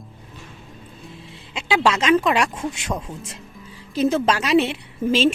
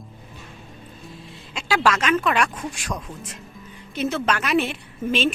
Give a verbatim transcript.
একটা বাগান করা খুব সহজ, কিন্তু বাগানের মেন